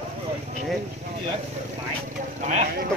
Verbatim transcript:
Tục